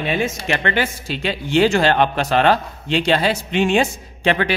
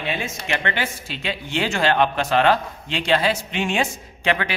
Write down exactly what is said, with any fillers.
spinalis capitis, ठीक है, ये जो है आपका सारा ये क्या है, स्प्लीनियस कैपिटस